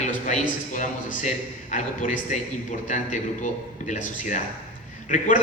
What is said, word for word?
los países podamos hacer algo por este importante grupo de la sociedad. Recuerdo